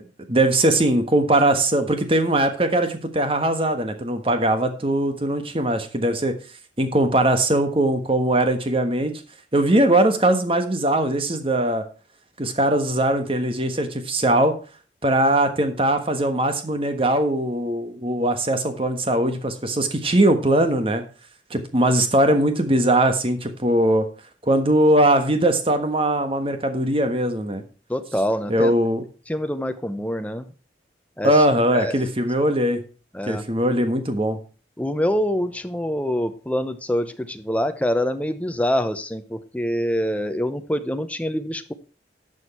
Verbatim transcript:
Deve ser assim, em comparação. Porque teve uma época que era tipo terra arrasada, né? Tu não pagava, tu, tu não tinha, mas acho que deve ser em comparação com como era antigamente. Eu vi agora os casos mais bizarros, esses da que os caras usaram inteligência artificial para tentar fazer ao máximo negar o, o acesso ao plano de saúde para as pessoas que tinham o plano, né? Tipo, umas histórias muito bizarras, assim, tipo, quando a vida se torna uma, uma mercadoria mesmo, né? Total, né? Tem até Eu. filme do Michael Moore, né? É, Aham, aquele é, filme eu olhei. Aquele é. filme eu olhei, muito bom. O meu último plano de saúde que eu tive lá, cara, era meio bizarro, assim, porque eu não podia, eu não tinha livre escolha.